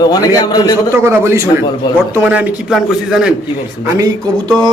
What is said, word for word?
অনেকে আমরা সত্য কথা বলি শুনেন, বর্তমানে আমি কি প্ল্যান করছি জানেন? আমি কবুতর